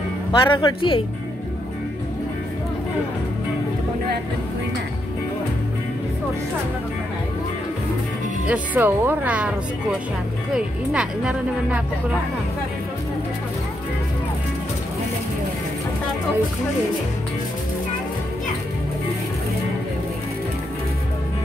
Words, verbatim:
Para kerja. Seorang harus kuasan. Kau ina ina rana mana apa kurang? Ayo